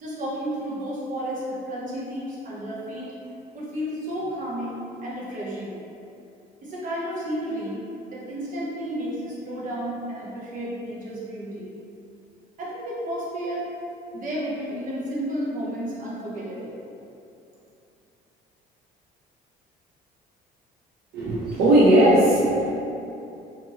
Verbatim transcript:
Just walking through those forests with crunchy leaves under our feet could feel so calming and refreshing. It's a kind of scenery that instantly makes you slow down and appreciate nature's beauty. I think the atmosphere there would make even simple moments unforgettable. Oh, yes.